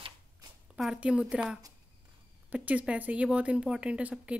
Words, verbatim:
भारतीय मुद्रा पच्चीस पैसे, ये बहुत इंपॉर्टेंट है सबके